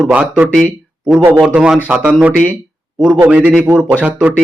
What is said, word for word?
বাহাত্তরটি, Purba Bardhaman সাতান্নটি, Purba Medinipur পঁচাত্তরটি,